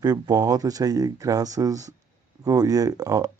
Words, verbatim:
पे बहुत अच्छा ये ग्रासेस को ये